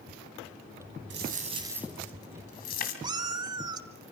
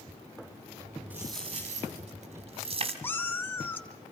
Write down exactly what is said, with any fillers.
(no speech)